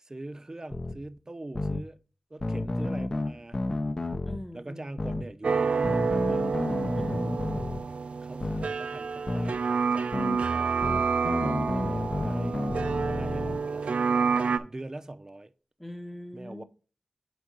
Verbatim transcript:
ซื้อเครื่อง ซื้อตู้ ซื้อรถเข็น ซื้ออะไรมา อืแล้วก็จ้างคนเนี่ยอยู่ เขาขาย เขาทำกำไร จะมีของ กำไร เดือนละ สองร้อย อืแม่ม ว่า